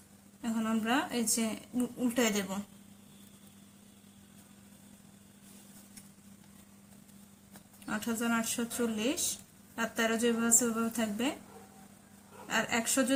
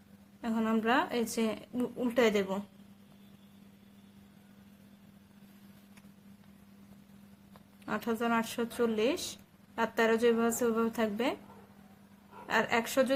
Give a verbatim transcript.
এখন আমরা এই যে উল্টায় দেব। আট হাজার আটশো চল্লিশ আর তেরো যেভাবে সেভাবে থাকবে। আর একশো